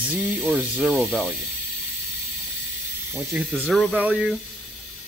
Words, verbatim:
Z or zero value. Once you hit the zero value,